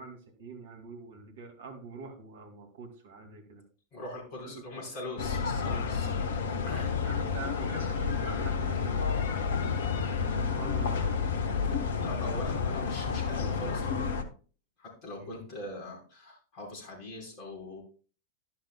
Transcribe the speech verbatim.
المسيحيين يعني بيقولوا اللي جاي اب وروح و- وقدس وحاجه زي كده. روح القدس اللي هم الثالوث الثالوث. لا طبعا انا مش مش عارف خالص طبعا. حتى لو كنت حافظ حديث او